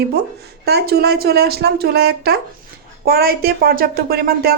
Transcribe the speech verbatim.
নিব। তাই চুলায় চলে আসলাম। চুলায় একটা কড়াইতে পর্যাপ্ত পরিমাণ তেল